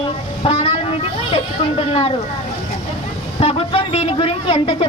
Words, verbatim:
ప్రాణాల మీదకి తెచ్చుకుంటున్నారు. ప్రభుత్వం దీని గురించి ఎంత